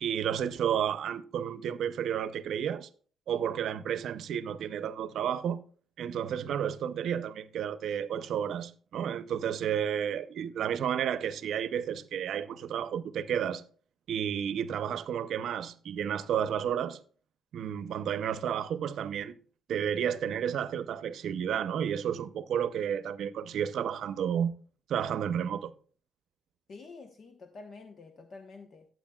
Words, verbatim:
y lo has hecho a- con un tiempo inferior al que creías, o porque la empresa en sí no tiene tanto trabajo. Entonces, claro, es tontería también quedarte ocho horas, ¿no? Entonces, eh, y de la misma manera que si hay veces que hay mucho trabajo, tú te quedas y, y trabajas como el que más y llenas todas las horas, mm, cuando hay menos trabajo, pues también deberías tener esa cierta flexibilidad, ¿no? Y eso es un poco lo que también consigues trabajando, trabajando en remoto. Sí, sí, totalmente, totalmente.